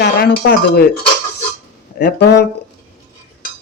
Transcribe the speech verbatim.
ാണ് പതിവ്. അപ്പൊ